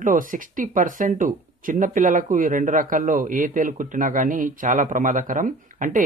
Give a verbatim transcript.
లో sixty percent చిన్నపిల్లలకు ఈ రెండు రకాల్లో ఏ తేలు కుట్టినా కానీ చాలా ప్రమాదకరం. అంటే